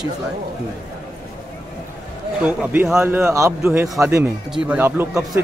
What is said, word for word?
तो अभी हाल आप जो है खादिम हैं, जी भाई, आप लोग कब से